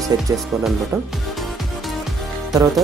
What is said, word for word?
Set చేసుకోవాలన్నమాట. తర్వాత